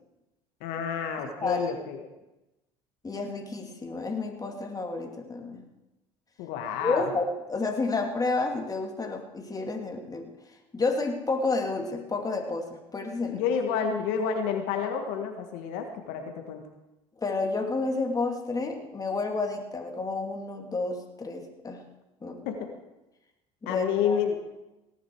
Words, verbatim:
Ah, ok, Italia. ok. Y es riquísima, es mi postre favorito también. Wow. O sea, si la pruebas, si te gusta lo, y si eres de, de- Yo soy poco de dulces, poco de postres, pero, ese es Yo el- igual, yo igual me empalago con una facilidad que para qué te cuento. pero yo con ese postre me vuelvo adicta, me como uno, dos, tres, ah, no. A De mí, mi-